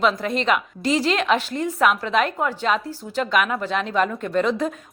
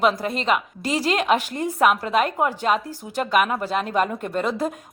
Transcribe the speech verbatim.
बंद रहेगा। डीजे अश्लील, सांप्रदायिक और जाति सूचक गाना बजाने वालों के विरुद्ध